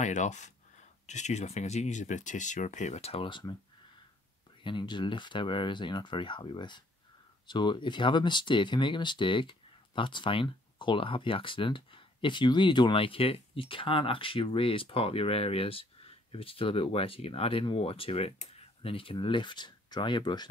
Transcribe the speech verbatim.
it off. Just use my fingers. You can use a bit of tissue or a paper towel or something. But again, you can just lift out areas that you're not very happy with. So if you have a mistake, if you make a mistake, that's fine. Call it a happy accident. If you really don't like it, you can actually raise part of your areas. If it's still a bit wet, you can add in water to it, and then you can lift, dry your brush,